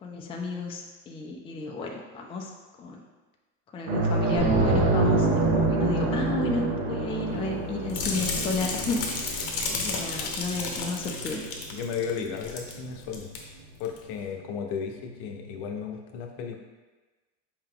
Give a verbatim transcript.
con mis amigos y, y digo, bueno, vamos con, con algún familiar, bueno, vamos, es como que no digo, ah, bueno, voy a ir, a ir al cine sola. O sea, no me, no me sugiero. Yo me veo obligado a ir al cine solo, porque como te dije que igual me gustan las películas.